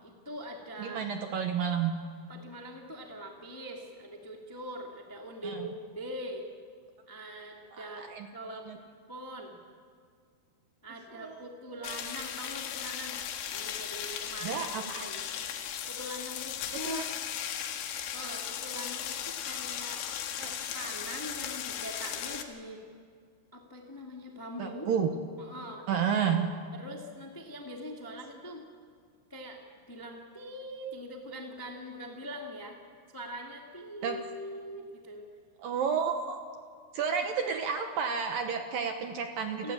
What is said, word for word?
Itu ada. Di mana tuh kalau di Malang? Kalau di Malang itu ada lapis, ada cucur, ada onde-onde, ada telepon, ada putu lanang, tahu putu lanang? Ada apa? Putu lanang itu. Oh, putu lanang itu kayak tekanan yang dicetaknya di apa itu namanya bambu. Bambu. Oh. Ah. Terus nanti yang biasanya jualan itu kayak bilang ting gitu, bukan bukan bukan bilang ya, suaranya ting gitu. Oh, suaranya itu dari apa? Ada kayak pencetan gitu